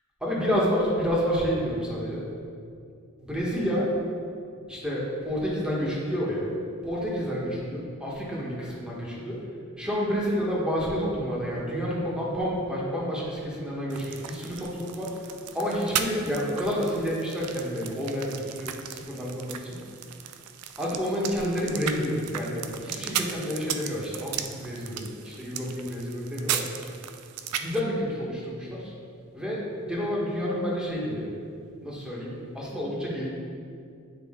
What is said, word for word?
Abi biraz var, biraz var şey biliyorum sadece. Brezilya, işte Portekiz'den göçüldü oraya. Portekiz'den göçüldü. Afrika'nın bir kısmından göçüldü. Şu an Brezilya'da başka toplumlarda yani dünyanın bambaşka kesimlerinden göçüldü. Bir sürü topluluk var. Ama hiçbir yani o kadar da sinirletmişler kendilerini. Olmayan sıfırdan olmak için. Artık onların kendileri Brezilya. Yani hiçbir şekilde kendileri şey demiyor. İşte Afrika Brezilya, işte European Brezilya demiyorlar. Güzel bir kültür oluşturmuşlar. Ve genel olarak dünyanın bence şey gibi, nasıl söyleyeyim, aslında oldukça gelişmiş.